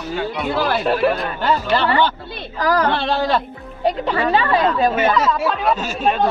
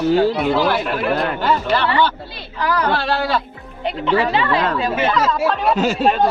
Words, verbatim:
Dah, dah, dah. Ah, dah, dah. Eh, kita hendak apa?